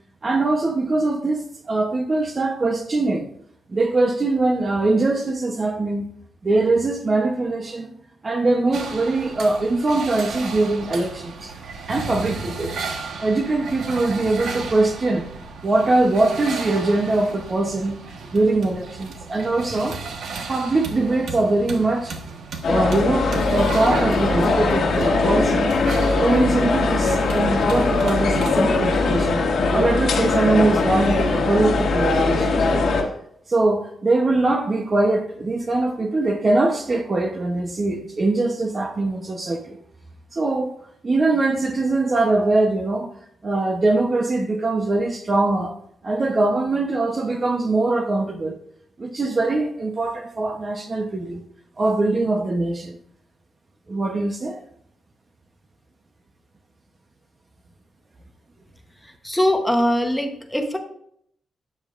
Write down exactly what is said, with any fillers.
And also because of this, uh, people start questioning. They question when uh, injustice is happening. They resist manipulation, and they make very uh, informed choices during elections and public debate. Educated people will be able to question what are what is the agenda of the person during elections. And also public debates are very much uh, you know a part of the life of the person. When is in this and how the person is self-education. Or let us say someone who is born into a political so they will not be quiet. These kind of people, they cannot stay quiet when they see injustice happening in society. So even when citizens are aware, you know, uh, democracy becomes very stronger, and the government also becomes more accountable, which is very important for national building or building of the nation. What do you say? So, uh, like if